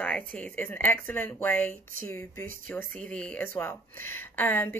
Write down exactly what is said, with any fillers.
societies is an excellent way to boost your C V as well, um,